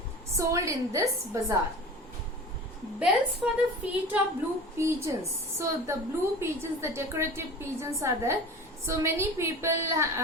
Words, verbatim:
sold in this bazaar. Bells for the feet of blue pigeons. So the blue pigeons, the decorative pigeons are there. So many people